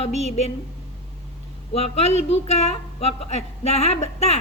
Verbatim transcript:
tabibin wa qalbuka wa dhahabta